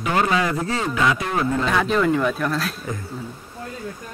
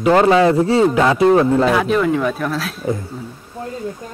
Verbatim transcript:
डर लागेको थियो कि ढाट्यो भन्ने लाग्यो ढाट्यो भन्ने भएको थियो मलाई